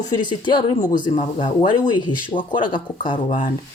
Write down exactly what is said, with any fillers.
Felicite yari uri mu buzima bwawe wari wihishe wakoraga ku karubanda